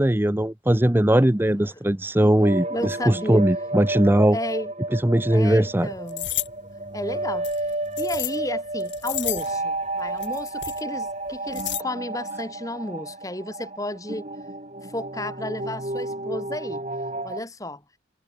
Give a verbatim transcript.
Aí, eu não fazia a menor ideia dessa tradição e Não desse sabia. costume matinal, É, e principalmente de é aniversário. então, é legal. E aí, assim, almoço, vai, almoço, o que que eles, o que que eles comem bastante no almoço? Que aí você pode focar para levar a sua esposa aí. Olha só.